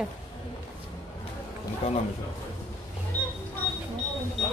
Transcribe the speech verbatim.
잠깐만요.